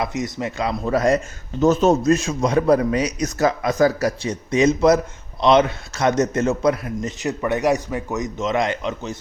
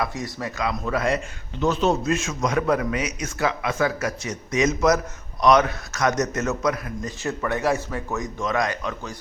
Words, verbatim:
काफ़ी इसमें काम हो रहा है। तो दोस्तों विश्व भर भर में इसका असर कच्चे तेल पर और खाद्य तेलों पर निश्चित पड़ेगा, इसमें कोई दो राय और कोई